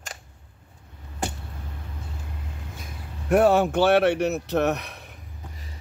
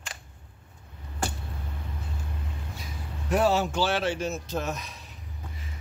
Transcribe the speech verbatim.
Well, I'm glad I didn't uh,